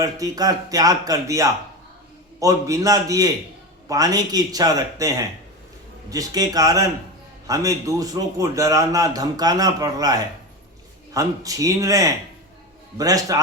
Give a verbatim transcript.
धरती का त्याग कर दिया और बिना दिए पाने की इच्छा रखते हैं, जिसके कारण हमें दूसरों को डराना धमकाना पड़ रहा है। हम छीन रहे हैं भ्रष्ट